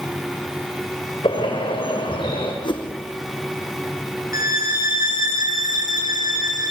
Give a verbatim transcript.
(no speech)